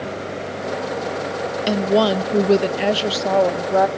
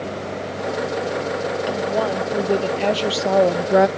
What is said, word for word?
And one who with an azure soul and breath